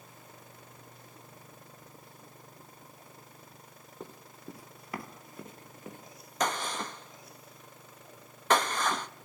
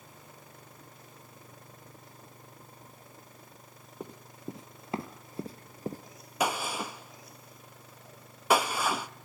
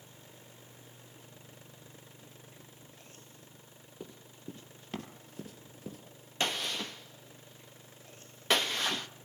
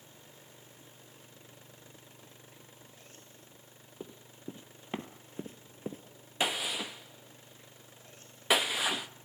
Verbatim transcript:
(no speech)